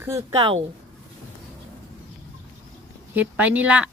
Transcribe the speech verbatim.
คือเก่าเฮ็ดไปนี่ละ